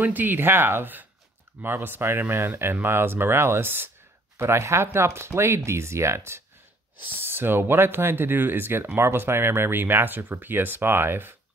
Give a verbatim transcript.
indeed have Marvel Spider-Man and Miles Morales, but I have not played these yet. So what I plan to do is get Marvel Spider-Man Remastered for P S five,